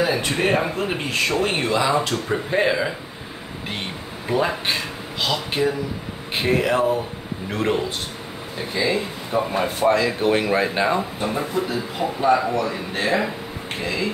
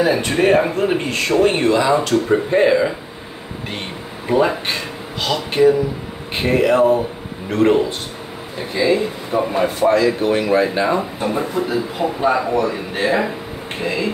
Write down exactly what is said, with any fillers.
And today I'm going to be showing you how to prepare the Black Hokkien K L noodles. Okay, got my fire going right now. I'm going to put the pork lard oil in there. Okay.